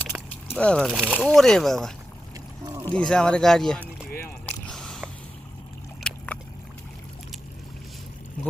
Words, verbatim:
বাবা রে বাবা, ওরে বাবা দিছে আমার গাড়ি।